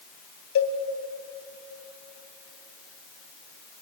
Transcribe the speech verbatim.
(no speech)